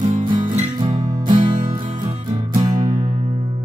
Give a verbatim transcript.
(no speech)